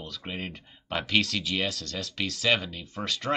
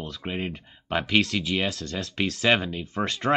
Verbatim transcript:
was graded by P C G S as S P seventy first strike.